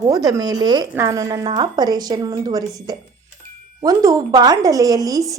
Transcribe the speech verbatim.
ಹೋದ ಮೇಲೆ ನಾನು ನನ್ನ ಆಪರೇಷನ್ ಮುಂದುವರಿಸಿದೆ. ಒಂದು ಬಾಂಡಲೆಯಲ್ಲಿ